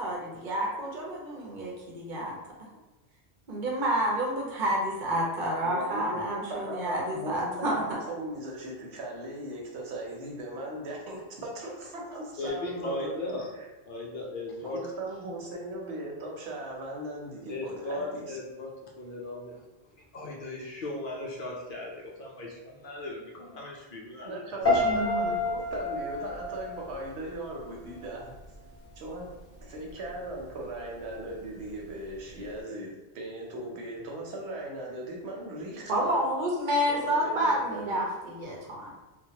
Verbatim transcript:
سال دیگه کجا بدونیم یکی دیگه عطار میگه معلوم بود حدیث عطار آخرم هم شدی حدیث عطار خب میذاشه تو کله یک تا سعیدی به من دنگ تا تو ببین آیدا آیدا ادوارد گفتم حسین رو به اعتاب شهروندن دیگه ادوارد ادوارد تو تلگرام آیدای شو منو شاد کرده گفتم اشکال نداره میکنمش بیرون نه خفش گفتم دیگه حتی با آیدا یار بودی ده چون فکر کردم تو رأی ندادی دیگه بهش یزید بین تو و بین تو مثلا رأی ندادید من ریختم بابا اون روز مرزاد بعد میرفت دیگه تو هم